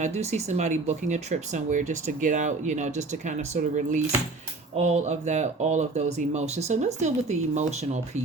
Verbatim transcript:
I do see somebody booking a trip somewhere just to get out, you know, just to kind of sort of release all of that, all of those emotions. So let's deal with the emotional piece.